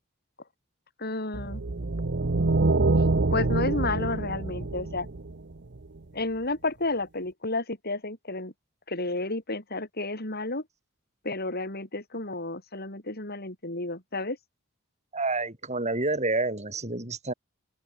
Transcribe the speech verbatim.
Mm, pues no es malo realmente, o sea, en una parte de la película sí te hacen cren- creer y pensar que es malo, pero realmente es como solamente es un malentendido, ¿sabes? Ay, como en la vida real, así les gusta.